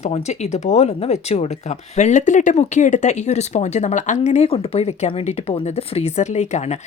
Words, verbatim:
Sponge ഇതുപോലൊന്ന് വെച്ച് കൊടുക്കാം. വെള്ളത്തിലിട്ട് മുക്കിയെടുത്ത ഈ ഒരു സ്പോഞ്ച് നമ്മൾ അങ്ങനെ കൊണ്ടുപോയി വെക്കാൻ വേണ്ടിയിട്ട് പോകുന്നത് ഫ്രീസറിലേക്കാണ്.